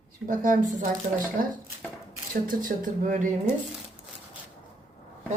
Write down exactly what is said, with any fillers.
Şimdi bakar mısınız arkadaşlar? Çatır çatır böreğimiz.